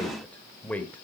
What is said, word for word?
Wait.